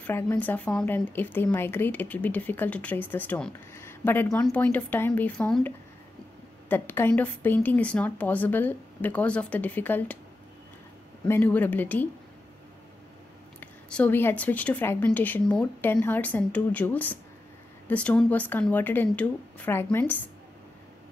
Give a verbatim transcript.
fragments are formed, and if they migrate, it will be difficult to trace the stone. But at one point of time, we found that kind of painting is not possible because of the difficult maneuverability. So we had switched to fragmentation mode, ten hertz and two joules. The stone was converted into fragments